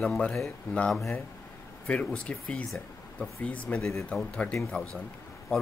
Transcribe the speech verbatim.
Number है, नाम है, फिर उसकी फ़ीस है, तो फ़ीस मैं दे देता हूँ थर्टीन थाउजेंड।